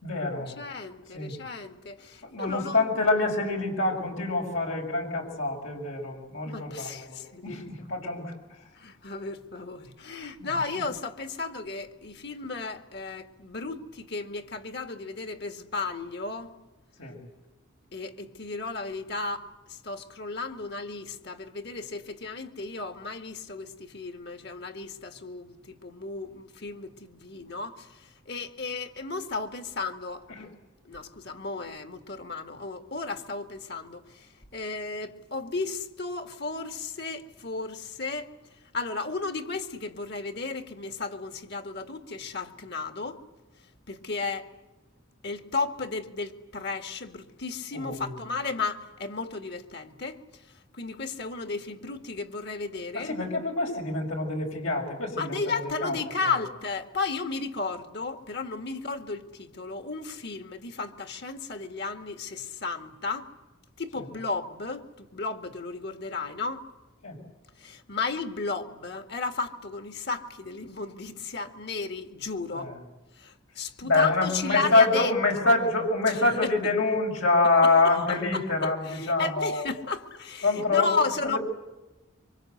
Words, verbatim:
Vero. Recente, sì. recente. Nonostante non... la mia senilità continuo a fare gran cazzate, è vero, non ricordavo. Sì. Facciamo... Ah, per favore. No, io sto pensando che i film eh, brutti che mi è capitato di vedere per sbaglio, sì. e, e ti dirò la verità, sto scrollando una lista per vedere se effettivamente io ho mai visto questi film, c'è cioè una lista su tipo mu, film tv, no? E, e, e mo stavo pensando, no scusa, mo è molto romano, ora stavo pensando, eh, ho visto forse, forse, allora uno di questi che vorrei vedere, che mi è stato consigliato da tutti, è Sharknado, perché è, è il top del, del trash, bruttissimo, oh. fatto male, ma è molto divertente. Quindi questo è uno dei film brutti che vorrei vedere. Ah sì, perché poi questi diventano delle figate. Questi Ma diventano dei cult. Poi io mi ricordo, però non mi ricordo il titolo, un film di fantascienza degli anni sessanta, tipo sì. Blob, tu Blob te lo ricorderai, no? Eh. Ma il Blob era fatto con i sacchi dell'immondizia neri, giuro. Sputandoci l'aria dentro. Un messaggio, un messaggio di denuncia ante litteram, diciamo. È vero. No, sono,